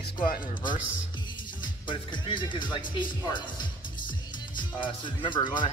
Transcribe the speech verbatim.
squat in reverse, but it's confusing because it's like eight parts. Uh, so remember, we want to